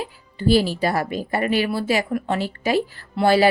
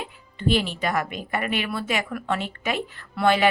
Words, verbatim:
ধুয়ে নিতে হবে, কারণ এর মধ্যে এখন অনেকটাই ময়লা